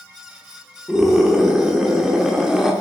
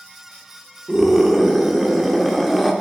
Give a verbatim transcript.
(no speech)